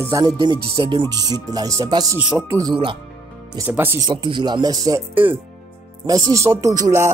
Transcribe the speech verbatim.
les années deux mille dix-sept deux mille dix-huit, là, je ne sais pas s'ils sont toujours là. Je ne sais pas s'ils sont toujours là, mais c'est eux. Mais s'ils sont toujours là,